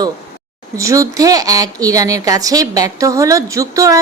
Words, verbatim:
যুদ্ধে এক ইরানের কাছে ব্যর্থ হলো যুক্তরাষ্ট্র।